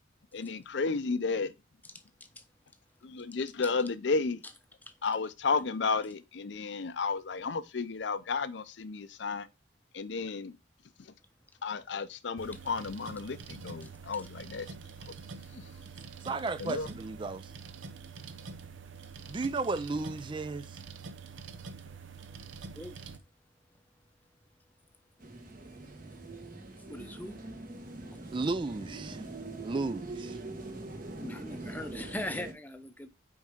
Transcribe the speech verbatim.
And then crazy that just the other day I was talking about it, and then I was like, I'm gonna figure it out. God gonna send me a sign, and then I, I stumbled upon the monolithic gold. I was like, that's. So I got a question for you, Ghost. Do you know what luge is? What is who? Luge. Luge. I never heard of that. I gotta look at